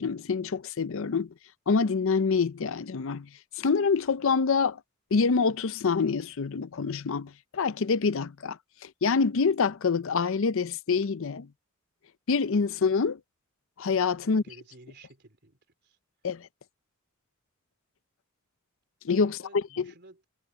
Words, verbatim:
Seni çok seviyorum ama dinlenmeye ihtiyacım var. Sanırım toplamda yirmi otuz saniye sürdü bu konuşmam. Belki de bir dakika. Yani bir dakikalık aile desteğiyle bir insanın hayatını Geleceğini değiştiriyor. şekillendiriyorsun. Evet. Yoksa Burada hani, boşuna